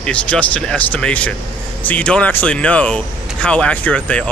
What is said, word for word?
is just an estimation. So you don't actually know how accurate they are.